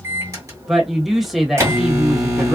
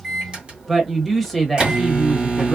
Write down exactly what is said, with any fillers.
But you do say that he who is a good